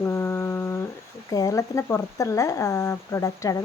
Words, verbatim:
കേരളത്തിന് പുറത്തുള്ള പ്രൊഡക്റ്റാണ്.